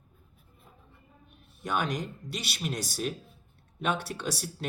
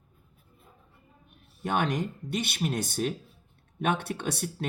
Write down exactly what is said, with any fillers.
Yani diş minesi laktik asit